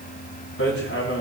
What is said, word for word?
But have a